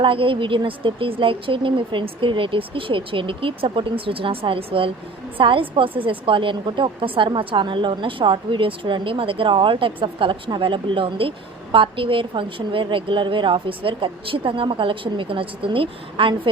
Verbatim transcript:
అలాగే ఈ వీడియో నచ్చితే ప్లీజ్ లైక్ చేయండి, మీ ఫ్రెండ్స్కి రిలేటివ్స్కి షేర్ చేయండి. కీప్ సపోర్టింగ్ సృజన శారీస్ వరల్డ్. శారీస్ పర్చేస్ చేసుకోవాలి అనుకుంటే ఒక్కసారి మా ఛానల్లో ఉన్న షార్ట్ వీడియోస్ చూడండి. మా దగ్గర ఆల్ టైప్స్ ఆఫ్ కలెక్షన్ అవైలబుల్లో ఉంది. Party wear, function wear, regular wear, office wear ఖచ్చితంగా మా కలెక్షన్ మీకు నచ్చుతుంది. అండ్